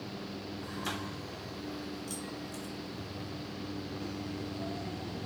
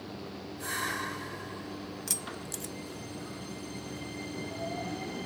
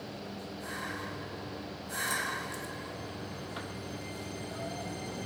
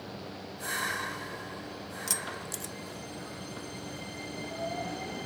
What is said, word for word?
(no speech)